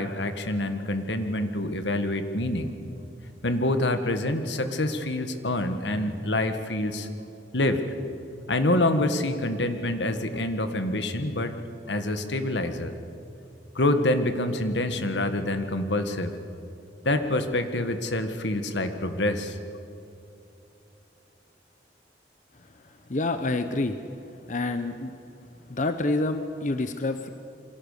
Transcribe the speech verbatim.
action and contentment to evaluate meaning. When both are present, success feels earned and life feels lived. I no longer see contentment as the end of ambition but as a stabilizer. Growth then becomes intentional rather than compulsive. That perspective itself feels like progress. Yeah, I agree. And that rhythm you describe